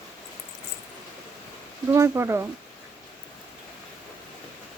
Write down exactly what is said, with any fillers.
ঘুমাই পড়ো।